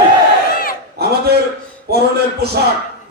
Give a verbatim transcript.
আমাদের পরনের পোশাক